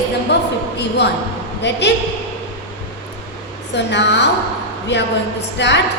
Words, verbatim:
number fifty-one. Get it? So now we are going to start